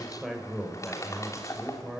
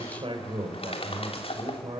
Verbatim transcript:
subscribe bro, like now so far